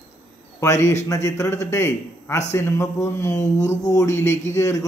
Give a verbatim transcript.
പരീക്ഷണ ചിത്രം എടുത്തിട്ടേ ആ സിനിമ ഇപ്പോൾ നൂറ് കോടിയിലേക്ക് കയറി